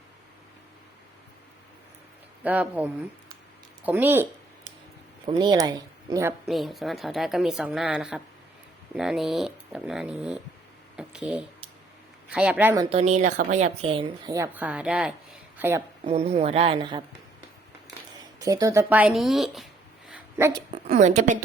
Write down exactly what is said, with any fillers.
ก็ผมผมนี่ผมนี่อะไรนี่ครับนี่สามารถถอดได้ก็มีสองหน้านะครับหน้านี้กับหน้านี้โอเคขยับได้เหมือนตัวนี้เลยครับขยับแขนขยับขาได้ขยับหมุนหัวได้นะครับโอเคตัวต่อไปนี้น่าจะเหมือนจะเป็น